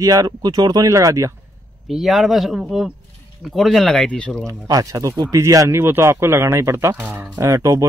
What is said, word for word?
PR कुछ और तो नहीं लगा दिया? पीआर बस वो कोरोजन लगाई थी शुरू में। अच्छा, तो पीजीआर नहीं, वो तो आपको लगाना ही पड़ता। हाँ। टॉप